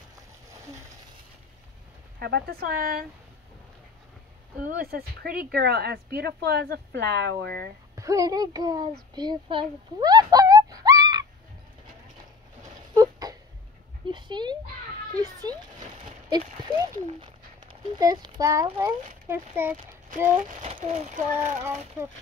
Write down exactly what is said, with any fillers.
How about this one? Ooh, it says pretty girl, as beautiful as a flower. Pretty girl, as beautiful as a flower. Look. You see? You see? It's pretty. This flower, it says beautiful girl as a